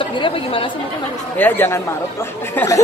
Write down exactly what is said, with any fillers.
Takdirnya apa gimana sih mungkin Mas? Ya jangan marut lah.